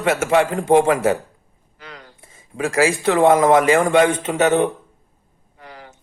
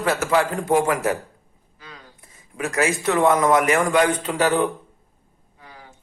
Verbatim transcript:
పెద్ద పాపిని పోపు అంటారు. ఇప్పుడు క్రైస్తవులు వాళ్ళని వాళ్ళు ఏమని భావిస్తుంటారు?